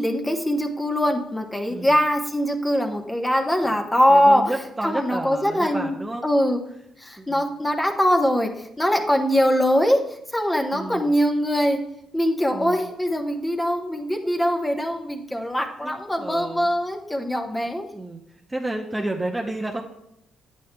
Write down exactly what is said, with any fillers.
đến cái Shinjuku luôn, mà cái Ừm. ga Shinjuku là một cái ga rất là Cái to, nhất to xong rồi nhất nó có ở rất là Nhật Bản, đúng không? ừ, nó nó đã to rồi, nó lại còn nhiều lối, xong là nó còn Ừm. nhiều người. Mình, kiểu: "Ôi, Ừm. bây giờ mình đi đâu? Mình biết đi đâu về đâu?" Mình, kiểu, lạc lõng và bơ Ờ. vơ ấy, kiểu, nhỏ bé. Ừm, thế thời thời điểm đấy là đi là có